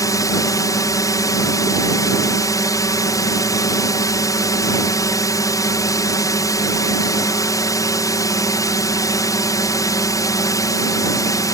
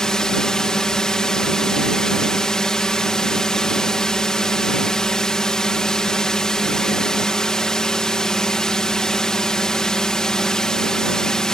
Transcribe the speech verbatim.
(no speech)